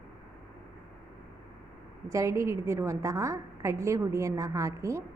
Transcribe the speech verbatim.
ಜರಡಿ ಹಿಡಿದಿರುವಂತಹ ಕಡಲೆ ಹುಡಿಯನ್ನು ಹಾಕಿ